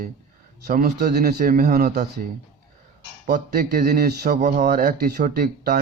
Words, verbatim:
সমস্ত জিনিসে মেহনত আছে। প্রত্যেকটি জিনিস সফল হওয়ার একটি সঠিক টাইম